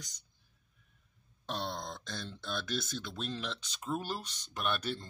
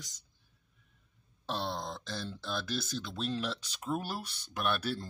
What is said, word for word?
Uh, and I did see the wing nut screw loose, but I didn't